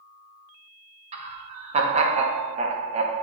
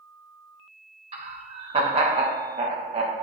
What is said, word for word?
(no speech)